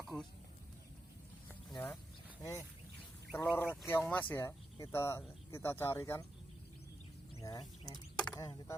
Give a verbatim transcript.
bagus ya. Ini telur keong mas ya, kita kita carikan ya. Nih, eh, kita